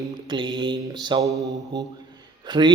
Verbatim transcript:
क्लीं सौः ह्रीं